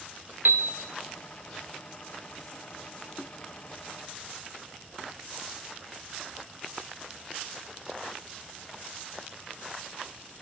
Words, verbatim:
(no speech)